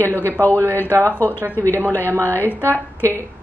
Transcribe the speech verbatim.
y en lo que Pau vuelve del trabajo recibiremos la llamada esta, que